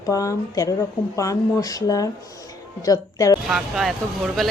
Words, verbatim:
পাম, তেরো রকম পান মশলা, তেরো ফাঁকা এত ভোরবেলা